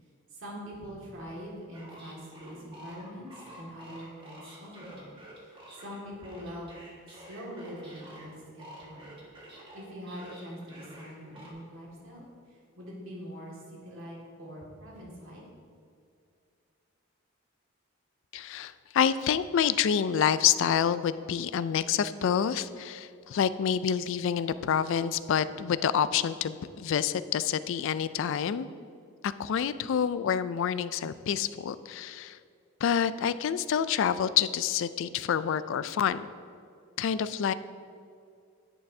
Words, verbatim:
Some people thrive in fast paced environments and others thrive slower. Some people love slow living and others get bored. If you had a chance to design your dream lifestyle, would it be more city like or province like? I think my dream lifestyle would be a mix of both, like maybe living in the province but with the option to b- visit the city anytime. A quiet home where mornings are peaceful, but I can still travel to the city for work or fun. Kind of like